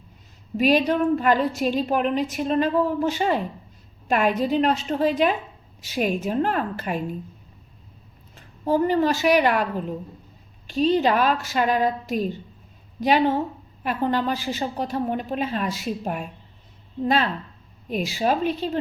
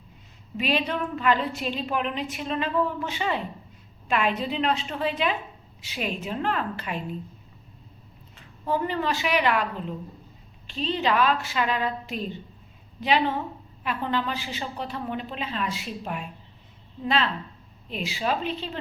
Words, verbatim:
বিয়ে ধরুন ভালো চেলি পরনে ছিল না গো মশাই, তাই যদি নষ্ট হয়ে যায় সেই জন্য আম খাইনি। অমনি মশাইয়ের রাগ হলো। কি রাগ সারা রাত্রির, যেন এখন আমার সেসব কথা মনে পড়লে হাসি পায়। না, এসব লিখিব